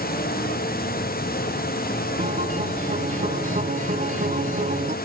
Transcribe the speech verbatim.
(no speech)